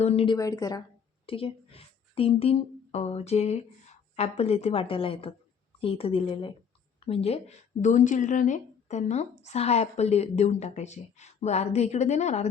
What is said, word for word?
दोनने डिवाइड करा, ठीक आहे. तीन तीन जे ॲपल येते वाट्याला येतात, हे इथं दिलेलं आहे. म्हणजे दोन चिल्ड्रन आहे, त्यांना सहा ॲपल दे देऊन टाकायचे. व अर्धे इकडे देणार, अर्धे